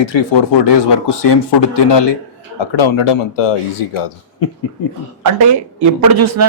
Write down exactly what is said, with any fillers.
Three four four days వరకు same food తినాలి, అక్కడ ఉండడం అంత ఈజీ కాదు. అంటే ఎప్పుడు చూసినా